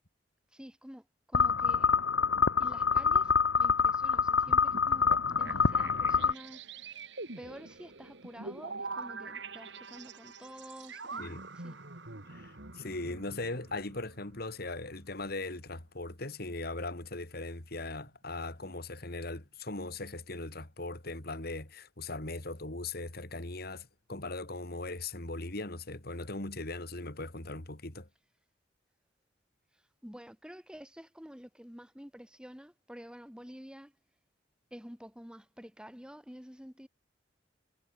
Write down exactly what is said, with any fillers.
Sí, es como, como que en las calles me impresiona, o sea, siempre es como demasiadas personas. Peor si estás apurado, es como que te vas chocando con todos y Sí. sí. Sí, no sé, allí por ejemplo, si el tema del transporte, si habrá mucha diferencia a cómo se genera, el- cómo se gestiona el transporte, en plan de usar metro, autobuses, cercanías, comparado con cómo es en Bolivia, no sé, pues no tengo mucha idea, no sé si me puedes contar un poquito. Bueno, creo que eso es como lo que más me impresiona, porque bueno, Bolivia es un poco más precario en ese sentido.